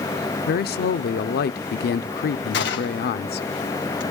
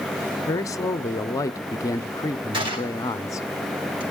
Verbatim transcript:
Very slowly a light began to creep in her grey eyes.